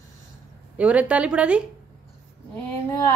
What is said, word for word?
ఎవరు ఎత్తాలి ఇప్పుడు అది? నేను